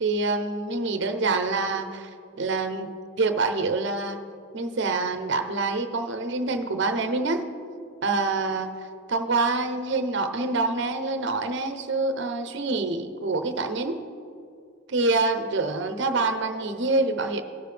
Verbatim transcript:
Thì ờ, mình nghĩ đơn giản là là việc báo hiếu là mình sẽ đáp lại cái công ơn sinh thành của ba mẹ mình á. Ờ, thông qua hành nó hành động này, lời nói này, sự ờ, suy nghĩ của cái cá nhân. Thì uh, theo bạn bạn nghĩ gì về việc bảo hiểm?